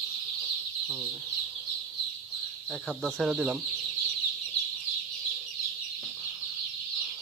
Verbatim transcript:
এক হাত দা ছেড়ে দিলাম।